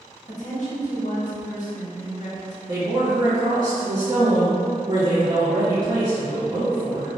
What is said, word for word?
Attention to one's person in their... They bore her across to the stone where they had already placed a little boat for her.